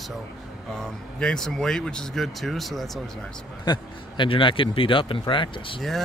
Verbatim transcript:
So um, gained some weight, which is good too, so that's always nice. And you're not getting beat up in practice. Yeah.